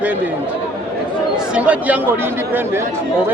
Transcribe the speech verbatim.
Singa Jango independent